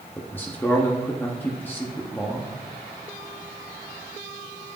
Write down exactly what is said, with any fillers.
But Missus Garland could not keep the secret long.